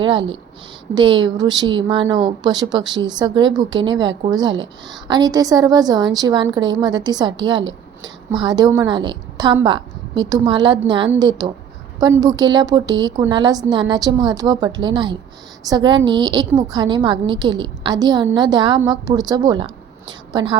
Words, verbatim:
वेळ आली. देव, ऋषी, मानव, पशुपक्षी सगळे भुकेने व्याकुळ झाले आणि ते सर्वजण शिवांकडे मदतीसाठी आले. महादेव म्हणाले, थांबा, मी तुम्हाला ज्ञान देतो. पण भुकेल्या पोटी कुणालाच ज्ञानाचे महत्त्व पटले नाही. सगळ्यांनी एकमुखाने मागणी केली, आधी अन्न द्या, मग पुढचं बोला. पण हा